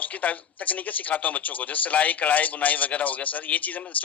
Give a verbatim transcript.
उसकी तकनीकें सिखाता हूँ बच्चों को, जैसे सिलाई कढ़ाई बुनाई वगैरह हो गया सर, ये चीजें मैं